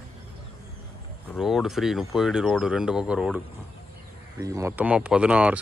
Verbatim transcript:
Road free, முப்பது அடி road, ரெண்டு பக்கம் ரோடு ஃப்ரீ. மொத்தமாக பதினாறு